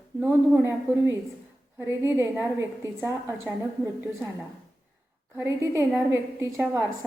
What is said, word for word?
नोंद होण्यापूर्वीच खरेदी देणार व्यक्तीचा अचानक मृत्यू झाला. खरेदी देणार व्यक्तीच्या वारसा